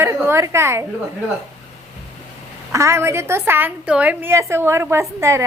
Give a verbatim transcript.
वर काय हा म्हणजे तो सांगतोय मी असं वर बसणार